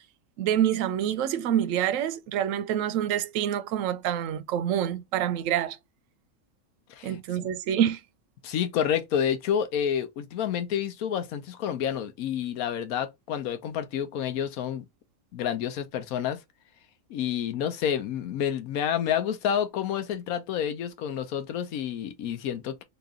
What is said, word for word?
De mis amigos y familiares, realmente no es un destino como tan común para migrar. Entonces sí. Sí, correcto. De hecho, eh, últimamente he visto bastantes colombianos y la verdad, cuando he compartido con ellos son grandiosas personas y no sé, me, me ha, me ha gustado cómo es el trato de ellos con nosotros y, y siento que